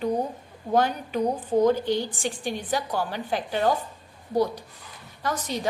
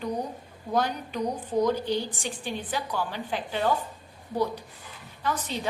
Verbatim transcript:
two, one, two, four, eight, sixteen is a common factor of both. Now see the